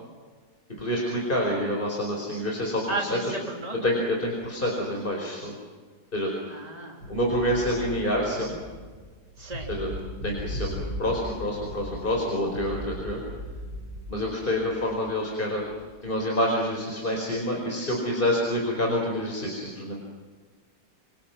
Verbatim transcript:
E podias clicar e ir avançando assim, em vez de ser só por Ah, tem que ser setas, por eu notas? tenho, eu tenho por setas em baixo só. Ou seja, Ah, o meu progresso é linear sempre. sim. Ou seja, tem que ir sempre próximo, próximo, próximo, próximo, ou anterior, anterior, anterior. Mas eu gostei da forma deles, que era, tinham as imagens de exercícios lá em cima, e se eu quisesse, podia clicar no último exercício, simplesmente.